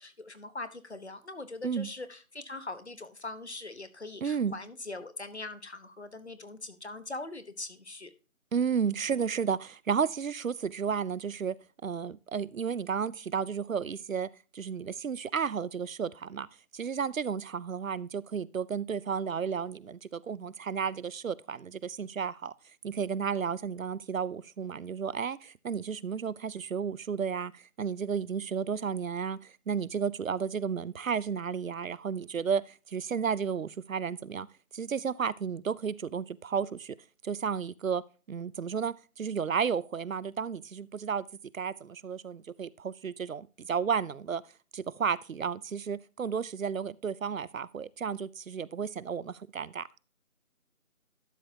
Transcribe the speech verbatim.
有什么话题可聊。那我觉得这嗯是非常好的一种方式，也可以嗯。缓解我在那样场合的那种紧张焦虑的情绪。嗯，是的是的。然后其实除此之外呢，就是，呃，呃，因为你刚刚提到就是会有一些就是你的兴趣爱好的这个社团嘛，其实像这种场合的话，你就可以多跟对方聊一聊你们这个共同参加的这个社团的这个兴趣爱好。你可以跟他聊，像你刚刚提到武术嘛，你就说：“哎，那你是什么时候开始学武术的呀？那你这个已经学了多少年呀？那你这个主要的这个门派是哪里呀？然后你觉得就是现在这个武术发展怎么样？”其实这些话题你都可以主动去抛出去，就像一个嗯，怎么说呢，就是有来有回嘛。就当你其实不知道自己该怎么说的时候，你就可以抛出去这种比较万能的这个话题，然后其实更多时间留给对方来发挥，这样就其实也不会显得我们很尴尬。